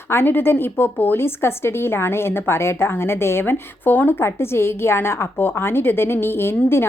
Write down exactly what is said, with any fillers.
അനിരുദ്ധൻ ഇപ്പോൾ പോലീസ് കസ്റ്റഡിയിലാണ് എന്ന് പറയട്ടെ. അങ്ങനെ ദേവൻ ഫോൺ കട്ട് ചെയ്യുകയാണ്. അപ്പോൾ അനിരുദ്ധന് നീ എന്തിനാ